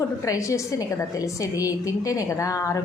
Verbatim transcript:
try చేస్తేనే కదా తెలిసేది, తింటేనే కదా ఆరోగ్యం